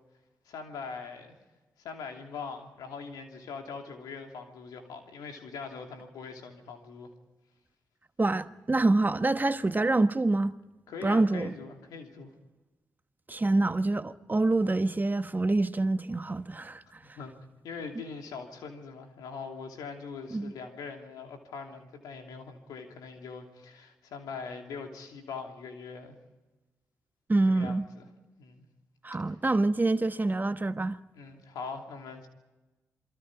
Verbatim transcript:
三百三百英镑，然后一年只需要交九个月的房租就好了，因为暑假的时候他们不会收你房租。哇，那很好。那他暑假让住吗？可以啊，不让住。可以住，可以住。天呐，我觉得欧欧陆的一些福利是真的挺好的。嗯，因为毕竟小村子嘛，然后我虽然住的是嗯，两个人的 apartment，但也没有很贵，可能也就三百六七镑一个月这个样嗯，子。嗯好，那我们今天就先聊到这儿吧。嗯，好，那我们